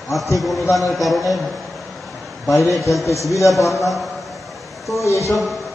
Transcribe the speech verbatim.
আর্থিক অনুদানের কারণে বাইরে খেলতে সুবিধা পান না। তো এইসব